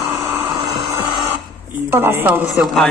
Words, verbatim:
E coração do seu pai.